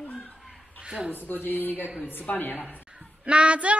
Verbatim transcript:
这五十多斤应该可以吃半年了。那这样